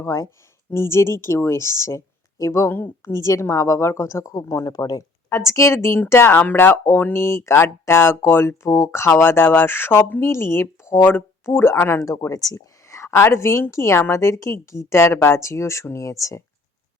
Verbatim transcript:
হয় নিজেরই কেউ এসছে এবং নিজের মা বাবার কথা খুব মনে পড়ে। আজকের দিনটা আমরা অনেক আড্ডা, গল্প, খাওয়া দাওয়া সব মিলিয়ে ভরপুর আনন্দ করেছি। আর ভেঙ্কি আমাদেরকে গিটার বাজিয়েও শুনিয়েছে।